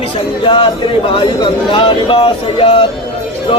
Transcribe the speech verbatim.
संजात्रे वायुगंधा निवासयात्